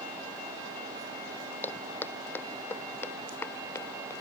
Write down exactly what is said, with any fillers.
(no speech)